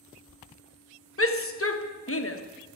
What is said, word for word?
Mister Penis.